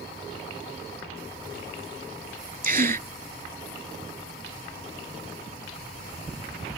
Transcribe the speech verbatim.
(no speech)